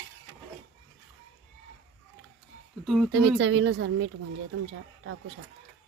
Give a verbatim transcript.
तुम्ही तुम्ही चवीनुसार मीठ म्हणजे तुमच्या टाकू शकता.